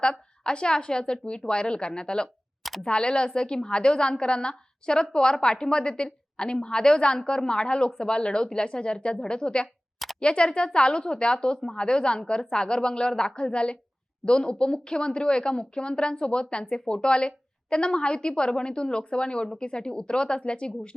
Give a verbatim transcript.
अशा आशयाचं tweet viral करण्यात आलं. झालेलं असं की महादेव जानकरांना शरद पवार पाठिंबा देतील आणि महादेव जानकर माढा लोकसभा लढवतील अशा चर्चा झडत होत्या. या चर्चा चालूच होत्या. तोच महादेव जानकर सागर बंगल्यावर दाखल झाले. दोन उपमुख्यमंत्री व एका मुख्यमंत्र्यांसोबत त्यांचे फोटो आले. त्यांना महायुती परभणीतून लोकसभा निवडणुकीसाठी उतरवत असल्याची घोषणा